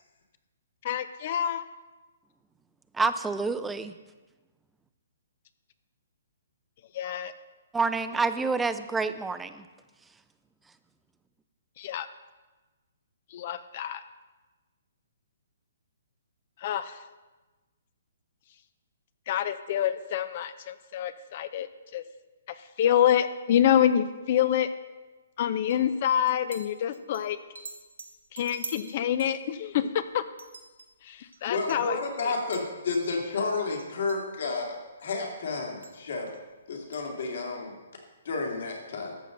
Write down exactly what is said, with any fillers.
Heck yeah. Absolutely. Yeah. Morning. I view it as great morning. Yeah. Love that. Ugh. God is doing so much. I'm so excited. Just, I feel it. You know, when you feel it on the inside and you just like can't contain it. That's well, how what it about the, the, the Charlie Kirk uh, halftime show that's going to be on during that time?